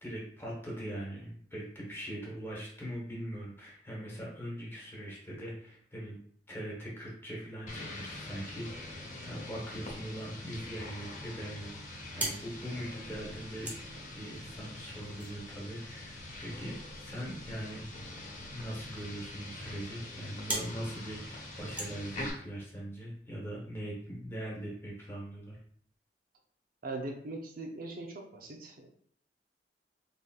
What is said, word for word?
direkt patladı yani. Pek de bir şeye de ulaştı mı bilmiyorum. Yani mesela önceki süreçte de ne bileyim T R T Kürtçe falan çıkmıştı sanki. Yani bakıyorsun ulan izleyemiyor, edemiyor. Yani bu, bu muydu derdinde bir insan sorguluyor tabii. Peki sen yani nasıl görüyorsun bu süreci? Yani nasıl bir başarı elde ettiler sence? Ya da ne, ne elde etmeyi planlıyorlar? Elde etmek istedikleri şey çok basit.